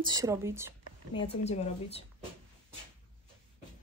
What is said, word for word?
Coś robić. Nie, co będziemy robić?